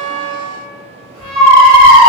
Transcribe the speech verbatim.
(no speech)